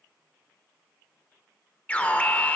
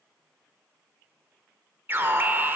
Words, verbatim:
(no speech)